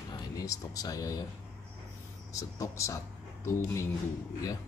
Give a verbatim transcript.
Nah ini stok saya ya, stok satu minggu ya.